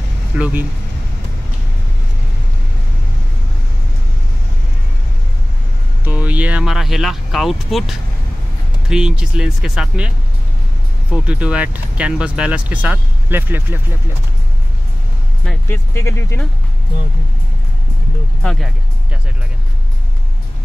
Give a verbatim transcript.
login. तो ये हमारा हेला का आउटपुट थ्री इंचिस लेंस के साथ में forty two VAT canvas ballast के साथ. Left left left left left नाही ते ते गेली होती ना. हां घ्या घ्या त्या साईडला घ्या.